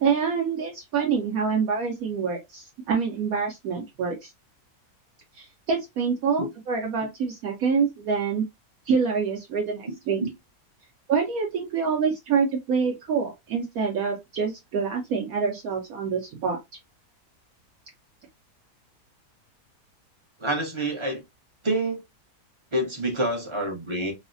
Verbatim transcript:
And it's funny how embarrassing works. I mean, embarrassment works. It's painful for about two seconds, then hilarious for the next week. Why do you think we always try to play it cool instead of just laughing at ourselves on the spot? Honestly, I think it's because our brain